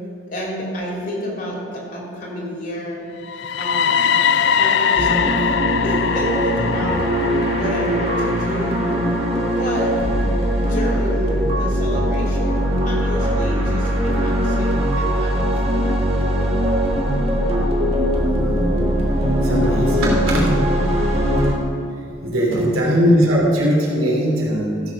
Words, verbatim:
and I think about the upcoming year, um, I myself didn't think about what I want to do, but during the celebration, I'm usually just relaxing and having fun. It's amazing. The, the time is up to teenage and